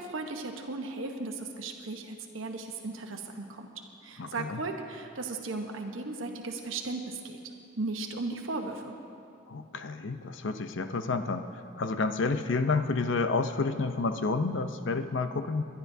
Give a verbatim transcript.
freundlicher Ton helfen, dass das Gespräch als ehrliches Interesse ankommt. Sag ruhig, dass es dir um ein gegenseitiges Verständnis geht, nicht um die Vorwürfe. Okay, das hört sich sehr interessant an. Also ganz ehrlich, vielen Dank für diese ausführlichen Informationen. Das werde ich mal gucken.